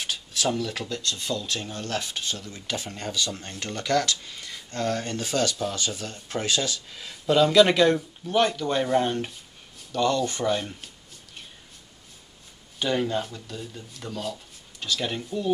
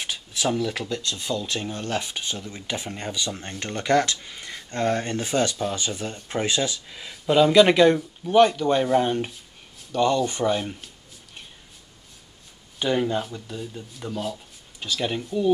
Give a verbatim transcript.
some little bits of faulting are left, so that we definitely have something to look at uh, in the first part of the process. But I'm going to go right the way around the whole frame, doing that with the, the, the mop, just getting all